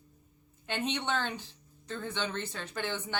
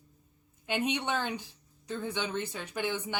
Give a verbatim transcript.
And he learned through his own research, but it was nice